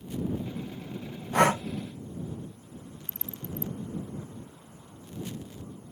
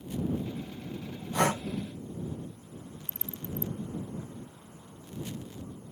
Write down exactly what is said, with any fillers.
(no speech)